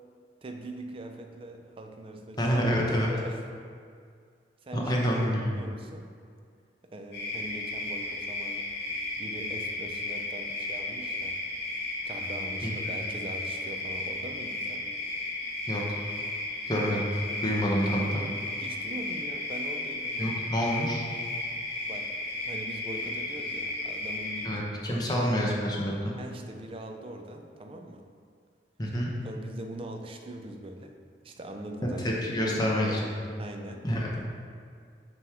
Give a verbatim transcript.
Tebliğli kıyafetle halkın arasında Ha, evet evet. Sence Aynen. inanabiliyor musun? Ee, hani geçen boykot zamanı biri espressolardan şey almış ya. Kahve almış da herkes alkışlıyor falan. Orada mıydın sen? Yok. Görmedim. Duymadım hatta. Hiç duymadın mı ya? Ben oradaydım. Yok. Ne olmuş? Bak hani biz boykot ediyoruz ya. Adamın biri. Evet. Kimse almıyor espressolarını. Ha işte biri aldı oradan, tamam mı? Hı hı. Sonra biz de bunu alkışlıyoruz böyle. İşte anladın tabii. Tepki göstermek için. Aynen. Evet.